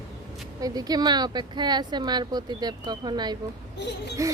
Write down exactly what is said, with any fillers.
ওইদিকে মা অপেক্ষায় আছে মার প্রতিদেব কখন আইব।